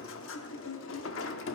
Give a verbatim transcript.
(no speech)